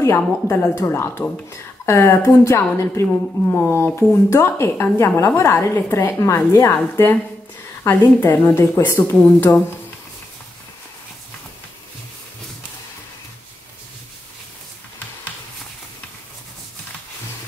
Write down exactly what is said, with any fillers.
lavoriamo dall'altro lato. Uh, puntiamo nel primo punto e andiamo a lavorare le tre maglie alte all'interno di questo punto.